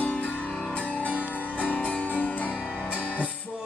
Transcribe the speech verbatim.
(no speech)